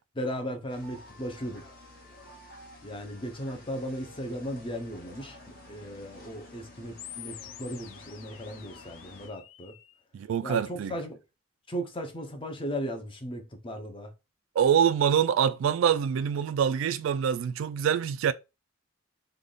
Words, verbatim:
Beraber falan mektuplaşıyorduk. Yani geçen hatta bana Instagram'dan D M yollamış. Ee, o eski mektupları bulmuş. Onları falan gösterdi. Onları attı. Yok Yani çok artık. saçma çok saçma sapan şeyler yazmışım mektuplarda da. Oğlum bana onu atman lazım. Benim onu dalga geçmem lazım. Çok güzel bir hikaye.